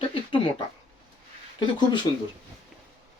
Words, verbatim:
একটু মোটা কিন্তু খুবই সুন্দর।